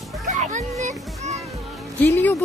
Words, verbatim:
Anne. Geliyor bu.